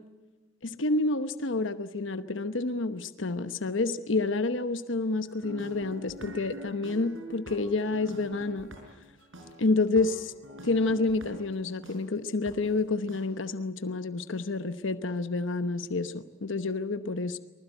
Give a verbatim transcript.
Es que a mí me gusta ahora cocinar, pero antes no me gustaba, ¿sabes? Y a Lara le ha gustado más cocinar de antes, porque también porque ella es vegana, entonces tiene más limitaciones, o sea, tiene que, siempre ha tenido que cocinar en casa mucho más y buscarse recetas veganas y eso. Entonces yo creo que por eso.